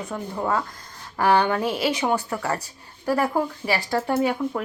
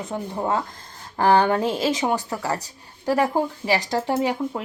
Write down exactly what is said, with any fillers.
বাসন ধোয়া মানে এই সমস্ত কাজ। তো দেখো গ্যাসটা তো আমি এখন